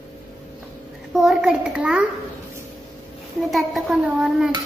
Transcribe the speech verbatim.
போர்க் எடுத்துக்கலாம். இந்த தட்டை கொஞ்சம் ஓரமா